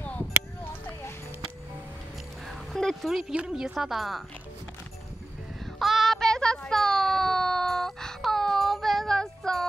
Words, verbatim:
근데 둘이 비율은 비슷하다. 아, 뺏었어. 어, 뺏었어.